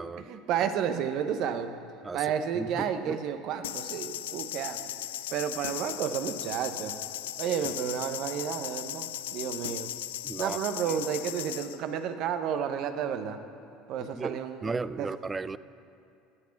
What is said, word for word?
Para eso le sirve, tú sabes. Ah, para sí. Decir que hay, que sé yo cuánto, sí, uh, qué hace. Pero para una cosa, muchachos. Oye, pero una barbaridad, de verdad. Dios mío. No, una pregunta, ¿y qué tú hiciste? ¿Cambiaste el carro o lo arreglaste de verdad? Por eso salió un... No, yo, yo lo arreglé.